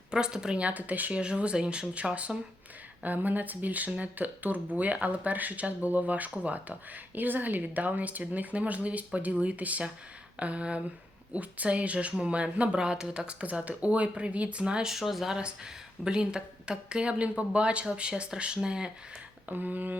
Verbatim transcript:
Просто прийняти те, що я живу за іншим часом. Мене це більше не турбує, але перший час було важкувато. І взагалі віддаленість від них, неможливість поділитися е, у цей же ж момент, набрати, так сказати, ой, привіт, знаєш що, зараз, блін, так, таке, блін, побачила, взагалі страшне. Ем,